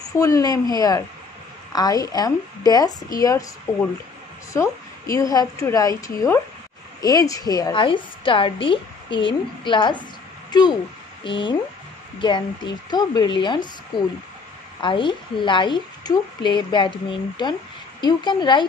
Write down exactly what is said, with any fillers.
full name here. I am dash years old. So you have to write your age here. I study in class two in Gyantirtha Brilliant School. I like to play badminton. You can write